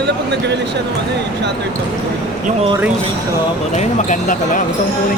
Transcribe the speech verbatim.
Pag nag-release siya ng ano eh, Shattered Pop. Yung orange, oh, na yun maganda talaga. Gusto kong kunin